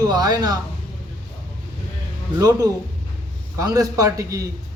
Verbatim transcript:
ఆయన లోటు కాంగ్రెస్ పార్టీకి